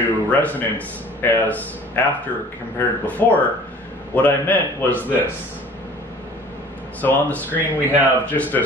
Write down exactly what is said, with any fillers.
to resonance as after compared to before, what I meant was this. So on the screen we have just a